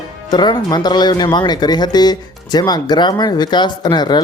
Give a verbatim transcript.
ત્રણ મંત્રાલયોની માંગણી કરી હતી, જેમાં ગ્રામીણ વિકાસ અને રેલવે